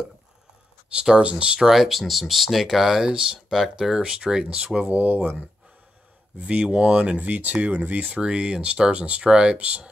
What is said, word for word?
stars and stripes and some snake eyes back there, straight and swivel, and V one and V two and V three and stars and stripes.